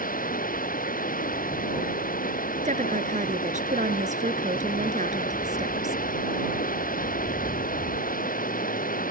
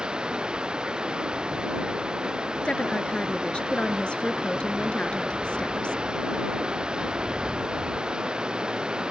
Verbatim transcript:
Stepan Arkadyevitch put on his fur coat and went out onto the steps.